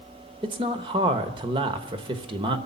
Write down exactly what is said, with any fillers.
It's not hard to laugh for fifty miles.